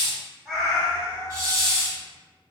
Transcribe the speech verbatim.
(no speech)